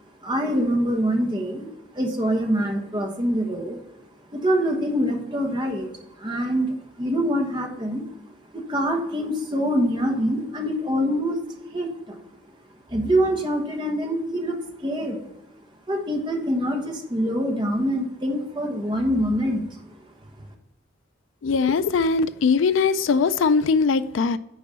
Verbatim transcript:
I remember one day I saw a man crossing the road without looking left or right, and you know what happened? The car came so near him and it almost hit him. Everyone shouted and then he looked scared. But people cannot just slow down and think for one moment. Yes, and even I saw something like that.